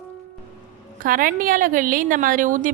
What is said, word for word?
கரண்டியால் கிள்ளி இந்த மாதிரி ஊற்றி